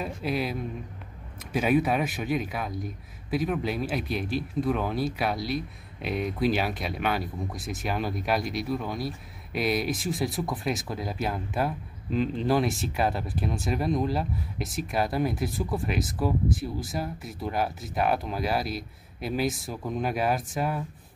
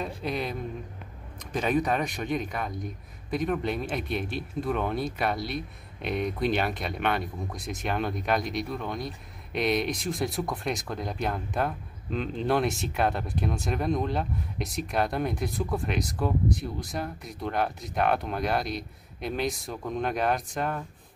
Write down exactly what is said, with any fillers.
eh, per aiutare a sciogliere i calli, per i problemi ai piedi, duroni, calli, eh, quindi anche alle mani, comunque se si hanno dei calli, dei duroni, eh, e si usa il succo fresco della pianta, mh, non essiccata perché non serve a nulla, essiccata, mentre il succo fresco si usa tritura, tritato magari, e messo con una garza